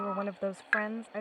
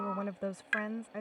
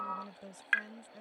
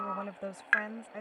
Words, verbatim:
We're one of those friends.